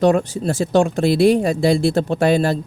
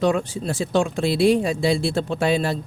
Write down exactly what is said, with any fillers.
Tor, na si Tor three D, dahil dito po tayo nag